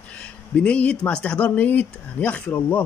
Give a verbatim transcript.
بنية مع استحضار نية أن يغفر الله